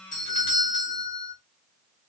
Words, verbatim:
(no speech)